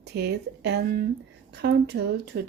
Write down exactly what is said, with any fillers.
teeth and counter to